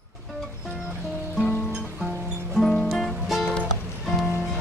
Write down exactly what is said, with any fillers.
(no speech)